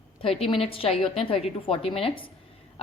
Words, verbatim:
Thirty minutes चाहिए होते हैं, थर्टी टू फोर्टी मिनट्स।